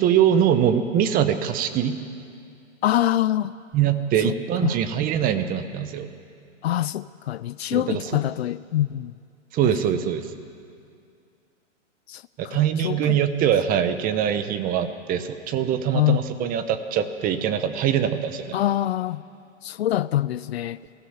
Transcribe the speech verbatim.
ト用のもうミサで貸し切りああ、になって、一般人そっか。入れないみたいになってたんですよ。ああ、そっか。日そう、曜日とかだからそだと、うんうん、そうですそうですそうです。そっか、タイミングに教会。よっては、はい、行けない日もあって、そちょうどたまたまそあこに当たっちゃって行けなかった、入れなかったんですよね。あ、ああ、そうだったんですね。